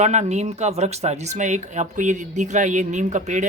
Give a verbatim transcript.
पुराना नीम का वृक्ष था जिसमें एक आपको ये दिख रहा है, ये नीम का पेड़ है।